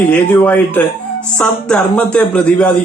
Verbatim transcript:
ഹേതുവായിട്ട് സദ്ധർമ്മത്തെ പ്രതിപാദിക്കും.